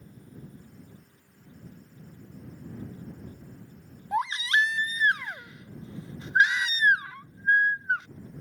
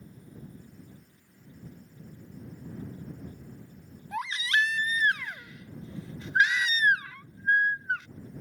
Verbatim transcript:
(no speech)